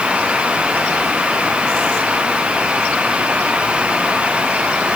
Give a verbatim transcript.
(no speech)